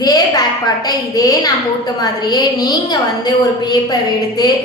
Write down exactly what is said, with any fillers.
இதே பேக் பார்ட்டை இதே நான் போட்ட மாதிரியே நீங்கள் வந்து ஒரு பேப்பர் எடுத்து